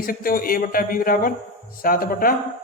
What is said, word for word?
सकते हो ए बटा बी बराबर सात बटा